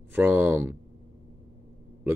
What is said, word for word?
from